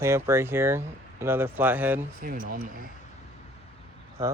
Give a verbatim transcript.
pamp right here. Another flathead. It's even on there.